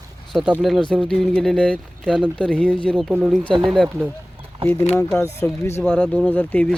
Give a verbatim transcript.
स्वतः आपल्या नर्सरीवरती येऊन गेलेले आहेत. त्यानंतर ही जी रोपं लोडिंग चाललेलं आहे आपलं, हे दिनांक आज सव्वीस बारा दोन हजार तेवीस